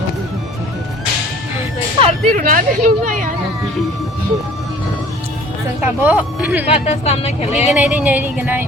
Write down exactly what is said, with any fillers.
Arti Ronaldo lupa ya. Sang tabo. Patas tam na khele. Ganai ri nai ri ganai.